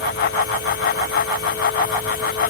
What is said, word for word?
(no speech)